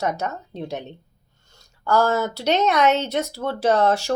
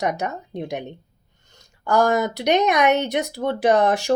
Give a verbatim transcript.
Tata, New Delhi. Uh, today I just would uh, show